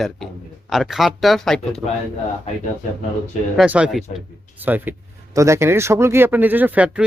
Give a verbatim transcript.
আর কি। আর খাটটার হাইট কত? হাইট আছে আপনার হচ্ছে প্রায় ছয় ফিট। ছয় ফিট। তো দেখেন এটা সবগুলো কি আপনার নিজস্ব ফ্যাক্টরি